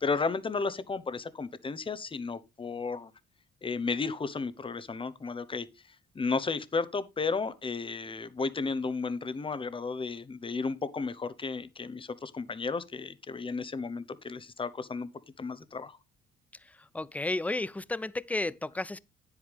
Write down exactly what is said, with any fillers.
pero realmente no lo hacía como por esa competencia, sino por, eh, medir justo mi progreso, ¿no? Como de, okey, no soy experto, pero, eh, voy teniendo un buen ritmo al grado de de ir un poco mejor que que mis otros compañeros que que veía en ese momento que les estaba costando un poquito más de trabajo. Okey. Oye, y justamente que tocas es